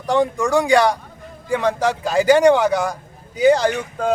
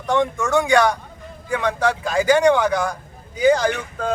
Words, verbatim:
स्वतःहून तोडून घ्या. ते म्हणतात कायद्याने वागा. ते आयुक्त